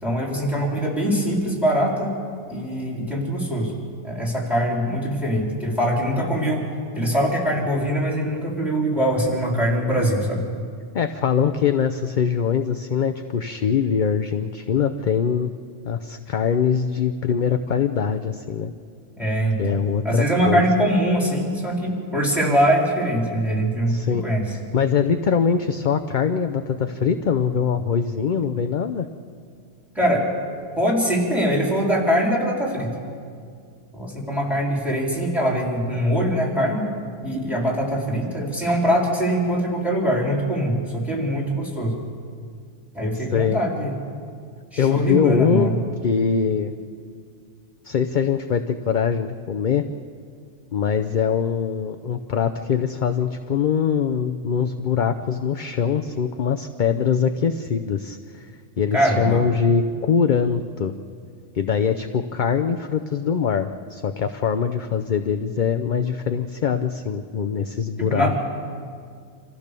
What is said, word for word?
Então, aí você quer uma comida bem simples, barata e, e que é muito gostoso. É, essa carne muito diferente. Que ele fala que nunca comeu. Eles falam que é carne bovina, mas ele nunca comeu igual assim uma carne no Brasil, sabe? É, falam que nessas regiões, assim, né, tipo Chile, Argentina, tem as carnes de primeira qualidade, assim, né? É, É então. Às outra vezes é uma carne coisa. comum, assim, só que por ser lá é diferente, né? A gente não Sim. conhece. Mas é literalmente só a carne e a batata frita? Não vem um arrozinho, não vem nada? Cara, pode ser que tenha. Ele falou da carne e da batata frita. Então, assim, que é uma carne diferente, sim, que ela vem com molho, né, a carne, e, e a batata frita. Assim, é um prato que você encontra em qualquer lugar, é muito comum, só que é muito gostoso. Aí eu fiquei com Sei. vontade. Eu Show de vi bola, um mano. que não sei se a gente vai ter coragem de comer, mas é um, um prato que eles fazem tipo num, nos buracos no chão, assim, com umas pedras aquecidas. E eles chamam Caramba. de curanto. E daí é tipo carne e frutos do mar. Só que a forma de fazer deles é mais diferenciada, assim, nesses Tipo, buracos. na,